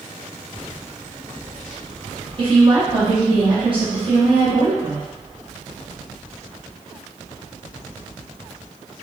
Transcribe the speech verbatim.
If you like, I'll give you the address of the family I bought it with.